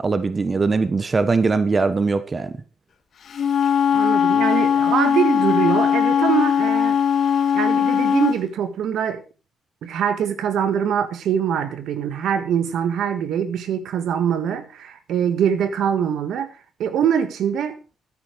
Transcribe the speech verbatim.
alabildiğin ya da ne bileyim dışarıdan gelen bir yardım yok yani. Anladım. Yani adil duruyor. Evet ama e, yani bir de dediğim gibi toplumda herkesi kazandırma şeyim vardır benim. Her insan, her birey bir şey kazanmalı, e, geride kalmamalı. E, onlar için de